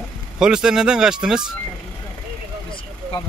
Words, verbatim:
Polisten neden kaçtınız?